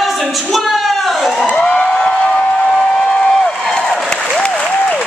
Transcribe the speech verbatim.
two thousand twelve!